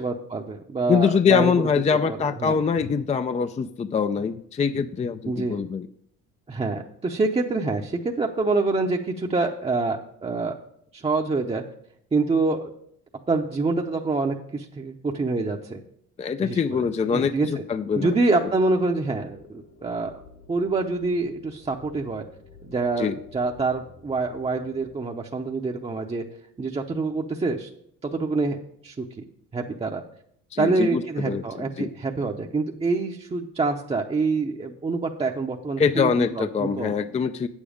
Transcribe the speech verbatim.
বাদ পাবে বা কিন্তু যদি এমন বাড়িতে হয় যে ঢুকতে আমার পারবে। টাকাও হ্যাঁ। নাই কিন্তু আমার অসুস্থতাও নাই, সেই ক্ষেত্রে আপনি কি জি। বলবেন? হ্যাঁ, তো সেক্ষেত্রে হ্যাঁ, সেক্ষেত্রে আপনার মনে করেন যে কিছুটা আ আ সহজ হয়ে যায়। কিন্তু আপনার জীবনটা তো তখন অনেক কিছু থেকে কঠিন হয়ে যাচ্ছে। এটা বিশেষ ঠিক করে। বলেছেন। অনেক ঠিক কিছু আছে? থাকবে না। যদি আপনার মনে করেন যে হ্যাঁ, আ পরিবার যদি একটু সাপোর্টিভ হয়, যা জি, যা তার ওয়াই ওয়াইফ যদি এরকম হয় বা সন্তান যদি এরকম হয় যে, যে যতটুকু করতেছে ততটুকুনি সুখী, হ্যাপি তারা। জি, তাহলে জি বুঝতে কিন্তু হ্যাপি পেরেছি। হওয়া জি। হ্যাপি হ্যাপি হওয়া যায়। কিন্তু এই সু চান্সটা এই অনুপাতটা এখন বর্তমান এটা খুবই অনেকটা কম। কম। হ্যাঁ, একদমই ঠিক